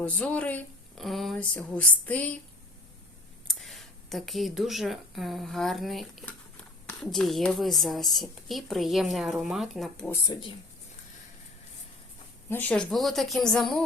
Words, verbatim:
прозорий, ось, густий, такий дуже гарний дієвий засіб і приємний аромат на посуді. Ну що ж, було таким замовленням.